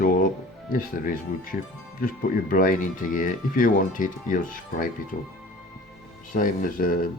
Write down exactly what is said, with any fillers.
So yes, there is wood chip. Just put your brain into gear. If you want it, you'll scrape it up. Same as a